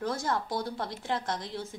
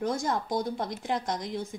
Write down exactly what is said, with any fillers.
ரோஜா அப்போதும் பவித்ராக்காக யோசித்தாள்.